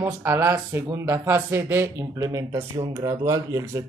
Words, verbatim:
Vamos a la segunda fase de implementación gradual y el